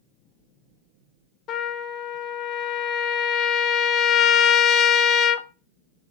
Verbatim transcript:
(no speech)